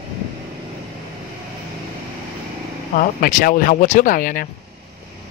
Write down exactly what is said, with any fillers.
Đó, mặt sau thì không có xước nào nha anh em.